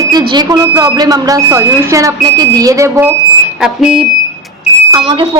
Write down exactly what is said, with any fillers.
যে কোনো প্রবলেম আমরা সলিউশন আপনাকে দিয়ে দেব। আপনি আমাকে